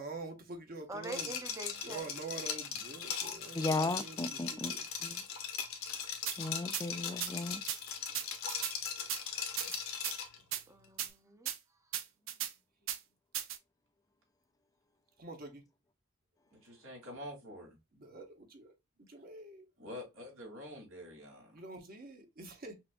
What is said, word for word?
Oh, what the fuck you doing? Oh, they ended their shit. Oh, no, I don't. Yeah. Mm-mm-mm. Yeah, baby, yeah. Come on, Turkey. What you saying? Come on for it. The other, what you, what you mean? What other room there, y'all? You don't see it?